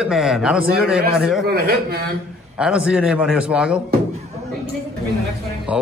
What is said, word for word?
Hitman. I don't see your name on here. I don't see your name on here, Swoggle. Oh.